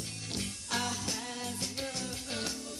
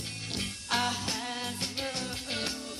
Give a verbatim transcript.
I had love.